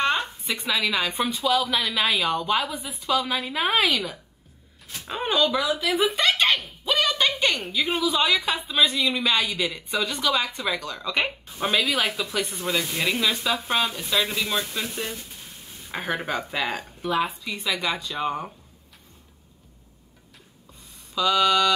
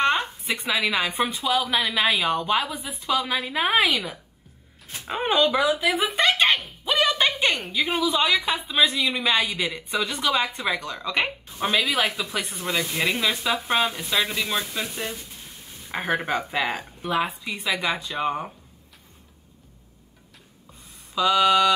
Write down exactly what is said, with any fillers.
six ninety-nine from twelve ninety-nine, y'all. Why was this twelve ninety-nine? I don't know what Berlin Things is thinking. What are y'all thinking? You're gonna lose all your customers and you're gonna be mad you did it. So just go back to regular, okay? Or maybe like the places where they're getting their stuff from is starting to be more expensive. I heard about that. Last piece I got, y'all. Fuck.